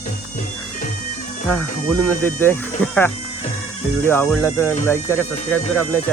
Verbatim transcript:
हां बोलूनच देते. व्हिडिओ आवडला तर लाईक करा, सबस्क्राईब करा आपल्या चॅनल.